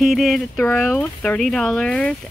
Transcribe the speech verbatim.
Heated throw, thirty dollars.